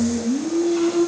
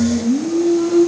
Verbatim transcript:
(no speech)